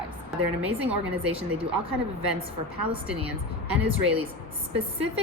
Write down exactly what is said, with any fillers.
They're an amazing organization. They do all kinds of events for Palestinians and Israelis, specific